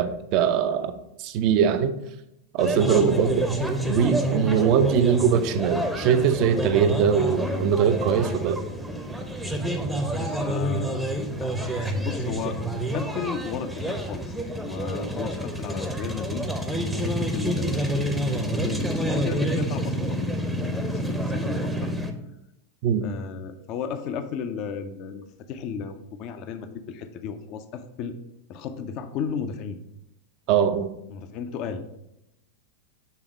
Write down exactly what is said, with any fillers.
كسي يعني او سنترال ديفنس، وموانتي لينكو باك شمال. شايف ازاي التغيير ده والمدرب كويس ولا؟ Przepiękna flaga Berlinowej, to się oczywiście chwali. No i trzymamy kciuki za Berlinową. Rączka moja فهو قفل قفل المفاتيح الهجوميه على ريال مدريد بالحته دي، وخلاص قفل الخط الدفاع كله مدافعين اه مدافعين تقال.